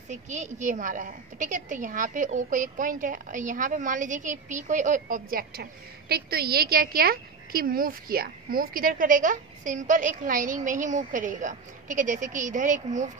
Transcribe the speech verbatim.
जैसे कि ये हमारा है, तो ठीक है। तो यहाँ पे ओ को एक पॉइंट है और यहाँ पे मान लीजिए कि पी कोई ऑब्जेक्ट है, ठीक। तो ये क्या किया कि मूव किया। मूव किधर करेगा? सिंपल एक लाइनिंग में ही मूव करेगा, ठीक है। जैसे कि इधर एक मूव